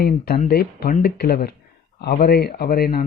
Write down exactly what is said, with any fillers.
என் தந்தை பண்டு கிழவர். அவரை அவரை நான்